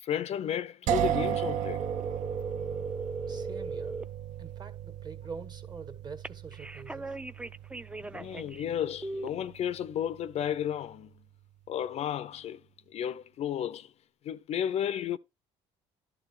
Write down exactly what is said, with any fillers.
Friends are made through the games only. Same here. In fact, the playgrounds are the best social Hello, places. you've reached. Please leave a Hmm, message. yes, no one cares about the background or marks, your clothes. If you play well, you